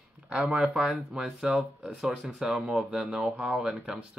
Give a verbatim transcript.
I might find myself sourcing some of the know-how when it comes